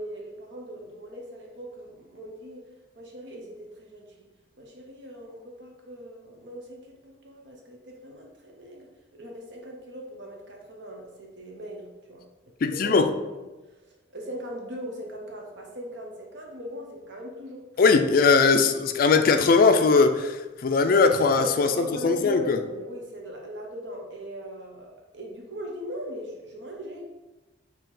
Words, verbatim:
Les parents de, de mon ex à l'époque m'ont dit, ma chérie, ils étaient très gentils, ma chérie, on ne veut pas que... Mais on s'inquiète pour toi parce qu'elle était vraiment très maigre. J'avais cinquante kilos pour un mètre quatre-vingts, c'était maigre, tu vois. Effectivement. cinquante-deux ou cinquante-quatre, pas cinquante, cinquante, mais bon, c'est quand même toujours... Oui, euh, un mètre quatre-vingts, il faudrait mieux être à soixante soixante-cinq, quoi.